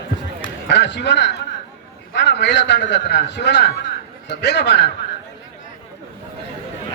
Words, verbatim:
ಅಣ್ಣ ಶಿವಣ್ಣ ಬಾಣ ಮಹಿಳಾ ತಂಡದ ಹತ್ರ ಶಿವಣ್ಣ ಬೇಗ ಬಾಣ